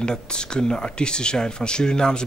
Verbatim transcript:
Dat kunnen artiesten zijn van Surinaamse